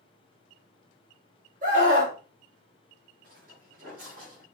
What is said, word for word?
(no speech)